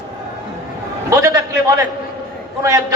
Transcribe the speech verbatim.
বুঝে থাকলে বলেন কোন একজন